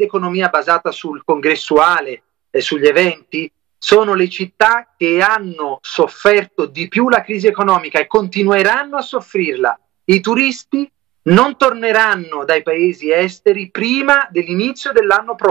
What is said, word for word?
economia basata sul congressuale e sugli eventi sono le città che hanno sofferto di più la crisi economica e continueranno a soffrirla. I turisti non torneranno dai paesi esteri prima dell'inizio dell'anno prossimo.